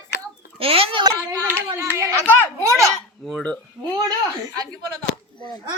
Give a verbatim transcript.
మూడు మూడు మూడు